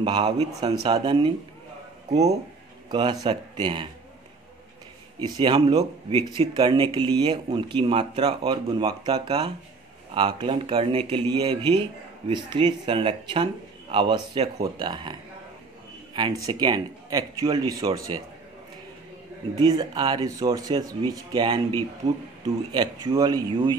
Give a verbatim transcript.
संभावित संसाधन को कह सकते हैं। इसे हम लोग विकसित करने के लिए उनकी मात्रा और गुणवत्ता का आकलन करने के लिए भी विस्तृत संरक्षण आवश्यक होता है। And second, actual resources. These are resources which can be put to actual use